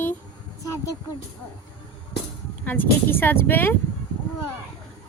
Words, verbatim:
আজকে কি সাজবে?